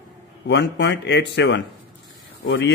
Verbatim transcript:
one point eight seven और ये